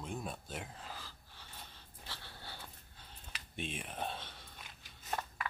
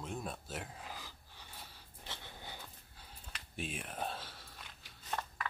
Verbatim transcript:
moon up there. The uh,